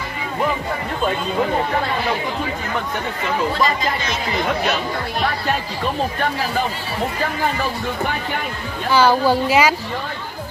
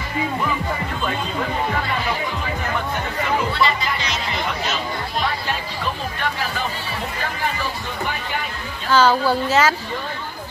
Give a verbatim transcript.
Vâng, như vậy thì với một trăm ngàn đồng của chương trình mình sẽ được sở hữu ba chai cực kỳ hấp dẫn. Ba chai chỉ có một trăm ngàn đồng, một trăm ngàn đồng được ba chai. À, quần gan.